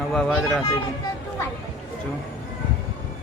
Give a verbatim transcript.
વાદરા થઈ ગયું જો